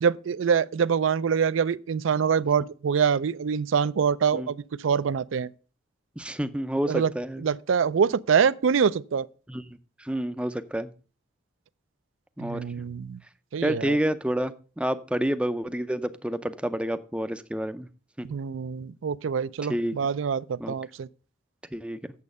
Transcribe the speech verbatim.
जब जब भगवान को लगेगा कि अभी इंसानों का बहुत हो गया, अभी अभी इंसान को हटाओ, अभी कुछ और बनाते हैं। हो सकता लग, है लगता है हो सकता है, क्यों नहीं हो सकता। हम्म हो सकता है। और क्या यार, ठीक है, थोड़ा आप पढ़िए भगवत गीता, तब थोड़ा पढ़ता पड़ेगा आपको और इसके बारे में। ओके भाई, चलो बाद में बात करता हूँ आपसे। ठीक है।